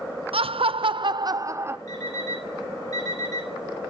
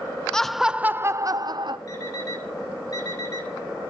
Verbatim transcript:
(no speech)